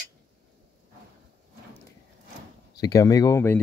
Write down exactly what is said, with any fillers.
Xin chào amigo.